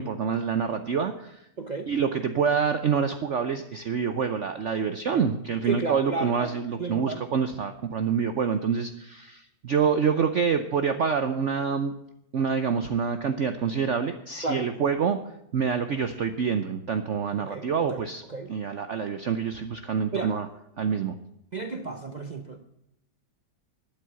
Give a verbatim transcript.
importa más la narrativa okay. y lo que te puede dar en horas jugables ese videojuego, la, la diversión, que al fin y al cabo es lo que uno hace, lo que uno busca cuando está comprando un videojuego. Entonces, yo, yo creo que podría pagar una, una, digamos, una cantidad considerable si claro. el juego me da lo que yo estoy pidiendo, en tanto a narrativa okay, o pues okay. eh, a, la, a la diversión que yo estoy buscando en mira, torno a, al mismo. Mira qué pasa, por ejemplo.